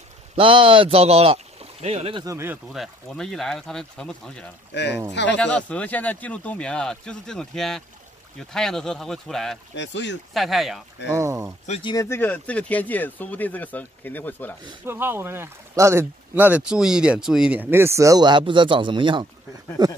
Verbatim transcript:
那糟糕了。没有，那个时候没有毒的，我们一来它们全部藏起来了。哎，再加上蛇现在进入冬眠啊，就是这种天。 有太阳的时候，它会出来，哎，所以晒太阳。哦，所以今天这个这个天气，说不定这个蛇肯定会出来，会怕我们呢。那得那得注意一点，注意一点。那个蛇我还不知道长什么样。